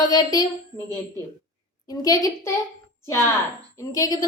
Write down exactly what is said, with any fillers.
negative negative, इनके कितने चार, इनके कितने